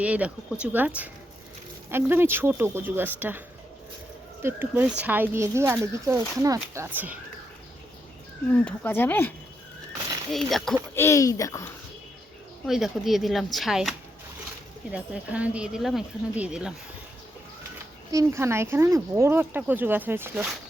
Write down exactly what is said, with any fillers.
এই দেখো কচু গাছ, একদমই ছোট কচু গাছটা, তো একটু করে ছাই দিয়ে দিই। আর এদিকে এখানেও একটা আছে, ঢোকা যাবে। এই দেখো এই দেখো ওই দেখো দিয়ে দিলাম ছাই। এই দেখো এখানে দিয়ে দিলাম, এখানে দিয়ে দিলাম, তিনখানা। এখানে না বড় একটা কচু গাছ হয়েছিল,